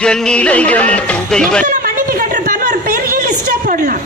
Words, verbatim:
மன்னிப்பு கேட்டிருப்பாரு ஒரு பெரிய லிஸ்டா போடலாம்.